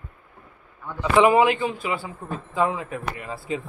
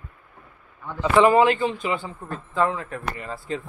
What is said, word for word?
আসসালামু আলাইকুম, চলে আসলাম খুবই দারুণ একটা ভিডিও। আজকের